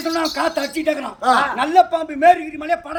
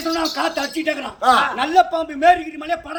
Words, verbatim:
காத்து அடிச்சுட்டே இருக்கிறான். நல்ல பாம்பு மேரிகிரி மலையை படம்